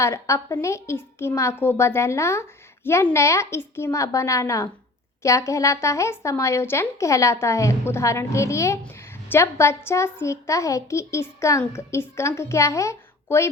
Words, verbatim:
और अपने स्कीमा को बदलना या नया स्कीमा बनाना क्या कहलाता है? समायोजन कहलाता है। उदाहरण के लिए, जब बच्चा सीखता है कि स्कंक, स्कंक क्या है? कोई